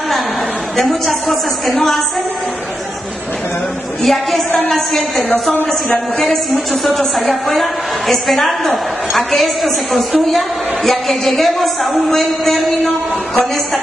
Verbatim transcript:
de muchas cosas que no hacen, y aquí están las gentes, los hombres y las mujeres y muchos otros allá afuera, esperando a que esto se construya y a que lleguemos a un buen término con esta